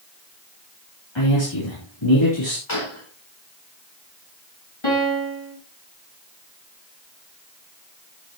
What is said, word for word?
I ask you then, neither to st-